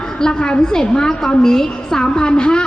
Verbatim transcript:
ราคาพิเศษมากตอนนี้ สามพันห้าร้อย